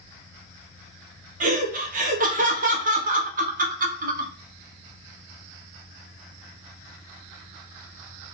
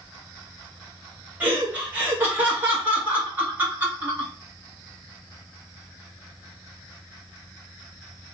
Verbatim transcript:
(no speech)